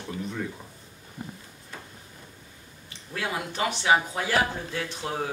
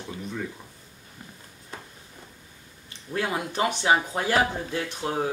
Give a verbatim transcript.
renouveler, quoi. Oui, en même temps, c'est incroyable d'être...